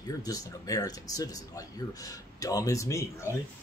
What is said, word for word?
You're just an American citizen. Like, you're dumb as me, right?